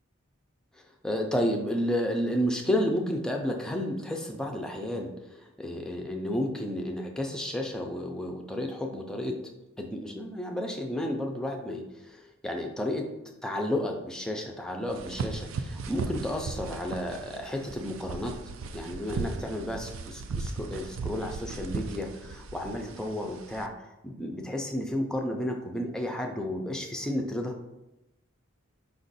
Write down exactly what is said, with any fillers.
آآ طيب ال ال المشكلة اللي ممكن تقابلك، هل بتحس في بعض الأحيان آآ إن ممكن انعكاس الشاشة و و وطريقة حُب وطريقة إد مش يعني بلاش إدمان برضه الواحد ما ي يعني طريقة تعلُّقك بالشاشة، تعلُّقك بالشاشة ممكن تأثّر على حتّة المقارنات؟ يعني بما إنّك تعمل بقى سك سك سك scroll على السوشيال ميديا وعمّال تدوّر وبتاع، ب بتحس إن في مقارنة بينك وبين أي حد وما بيبقاش في سِنّة رضا؟